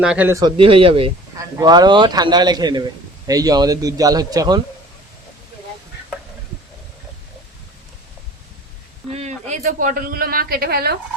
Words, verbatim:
না খেলে সর্দি হয়ে যাবে, গরম ঠান্ডা হলে খেয়ে নেবে। এই যে আমাদের দুধ জাল হচ্ছে এখন। হুম এই তো পটলগুলো মা কেটে ফেলো।